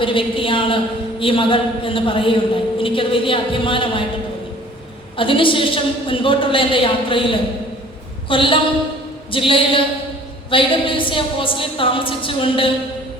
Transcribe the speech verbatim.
ഒരു വ്യക്തിയാണ് ഈ മകൾ എന്ന് പറയുകയുണ്ടായി. എനിക്കത് വലിയ അഭിമാനമായിട്ട് തോന്നി. അതിനുശേഷം മുൻപോട്ടുള്ള എൻ്റെ യാത്രയിൽ കൊല്ലം ജില്ലയിൽ വൈ ഡബ്ല്യു സി ഹോസ്റ്റലിൽ താമസിച്ചുകൊണ്ട്